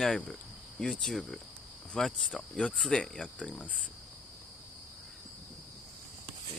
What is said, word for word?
ライブ、YouTube、ふわっちとよっつでやっております。